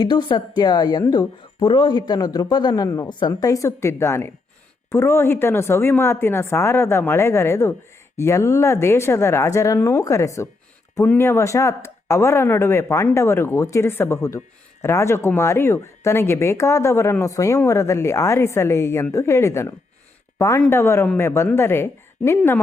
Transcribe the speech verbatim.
ಇದು ಸತ್ಯ ಎಂದು ಪುರೋಹಿತನು ದೃಪದನನ್ನು ಸಂತೈಸುತ್ತಿದ್ದಾನೆ. ಪುರೋಹಿತನು ಸವಿಮಾತಿನ ಸಾರದ ಮಳೆಗರೆದು, ಎಲ್ಲ ದೇಶದ ರಾಜರನ್ನೂ ಕರೆಸು. ಪುಣ್ಯವಶಾತ್ ಅವರ ನಡುವೆ ಪಾಂಡವರು ಗೋಚರಿಸಬಹುದು. ರಾಜಕುಮಾರಿಯು ತನಗೆ ಬೇಕಾದವರನ್ನು ಸ್ವಯಂವರದಲ್ಲಿ ಆರಿಸಲೇ ಎಂದು ಹೇಳಿದನು. ಪಾಂಡವರೊಮ್ಮೆ ಬಂದರೆ ನಿನ್ನ